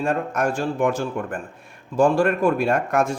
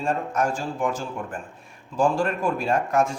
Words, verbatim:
আয়োজন বর্জন করবেন। বন্দরের কর্মীরা কাজে